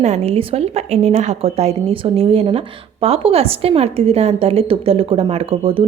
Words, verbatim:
ನಾನಿಲ್ಲಿ ಸ್ವಲ್ಪ ಎಣ್ಣೆನ ಹಾಕೋತಾ ಇದ್ದೀನಿ. ಸೊ ನೀವು ಏನನ್ನ ಪಾಪುಗೆ ಅಷ್ಟೇ ಮಾಡ್ತಿದ್ದೀರಾ ಅಂತ ಅಲ್ಲಿ ತುಪ್ಪದಲ್ಲೂ ಕೂಡ ಮಾಡ್ಕೋಬೋದು.